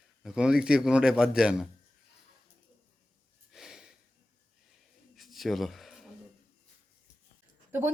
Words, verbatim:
কোনো দিক থেকে কোনোটাই বাদ যায় না। চলো।